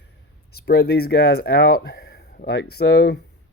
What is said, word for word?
Spread these guys out like so.